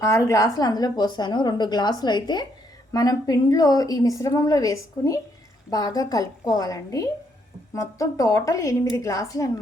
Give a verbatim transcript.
ఆరు గ్లాసులు అందులో పోసాను. రెండు గ్లాసులు అయితే మనం పిండిలో ఈ మిశ్రమంలో వేసుకుని బాగా కలుపుకోవాలండి. మొత్తం టోటల్ ఎనిమిది గ్లాసులు అన్నమాట.